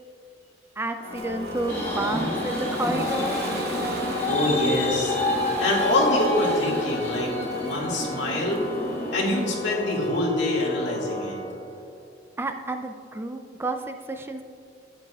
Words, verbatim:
Accidental bumps in the corridor. Oh, yes. And all the overthinking, like one smile, and you'd spend the whole day analyzing it. A- and the group gossip sessions